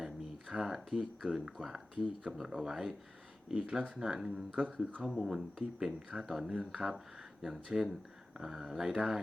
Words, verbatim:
แต่มีค่าที่เกินกว่าที่กำหนดเอาไว้อีกลักษณะหนึ่งก็คือข้อมูลที่เป็นค่าต่อเนื่องครับอย่างเช่นรายได้